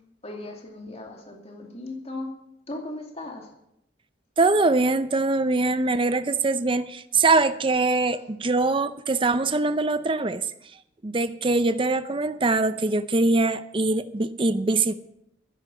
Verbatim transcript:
Hoy día ha sido un día bastante bonito. ¿Tú cómo estás? Todo bien, todo bien, me alegra que estés bien. Sabe que yo, que estábamos hablando la otra vez, de que yo te había comentado que yo quería ir vi- y visitar.